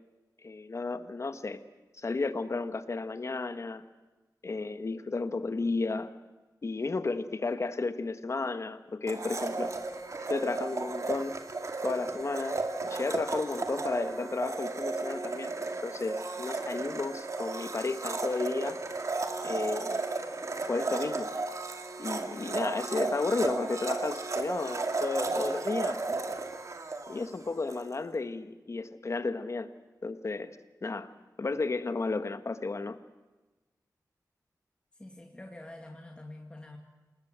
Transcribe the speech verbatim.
eh, no, no sé, salir a comprar un café a la mañana, eh, disfrutar un poco el día y mismo planificar qué hacer el fin de semana, porque, por ejemplo, estoy trabajando un montón toda la semana, llegué a trabajar un montón para adelantar trabajo el fin de semana también, entonces nos salimos con mi pareja todo el día eh, por esto mismo. Y, y nada, es, es aburrido porque trabajas todos, todos los días. Y es un poco demandante y, y desesperante también. Entonces, nada, me parece que es normal lo que nos pasa igual, ¿no? Sí, sí, creo que va de la mano también con la